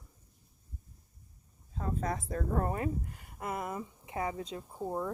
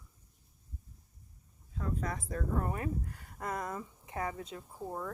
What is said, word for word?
how fast they're growing. Um, cabbage, of course.